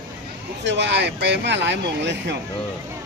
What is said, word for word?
ผมเชื่อว่าไอ้ไปมาหลายหม่องเลยเออ